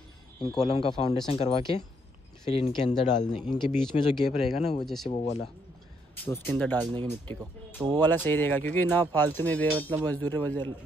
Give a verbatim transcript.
इन column का foundation करवा के फिर इनके अंदर डालने, इनके बीच में जो गैप रहेगा ना वो जैसे वो वाला, तो उसके अंदर डाल देंगे मिट्टी को, तो वो वाला सही रहेगा। क्योंकि ना फालतू में बे मतलब मजदूर